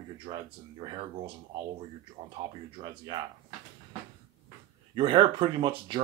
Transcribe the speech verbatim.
your dreads and your hair grows all over your, on top of your dreads, yeah. Your hair pretty much